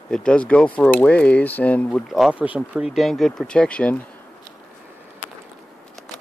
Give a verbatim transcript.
It does go for a ways and would offer some pretty dang good protection.